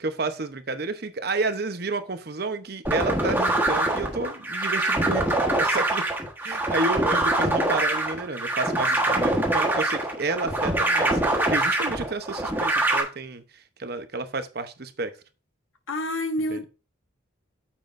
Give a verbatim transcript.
que eu faço essas brincadeiras, fica. Aí às vezes vira uma confusão em que ela tá gritando e eu tô me divertindo com ela. Só que aí eu, eu depois vou parar ela minerando. Eu faço mais brincadeira porque eu sei que ela afeta mais. E justamente eu tenho essa suspeita que ela tem. Que ela, que ela faz parte do espectro. Ai, meu Entende?